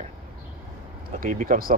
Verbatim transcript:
Okay, it becomes something.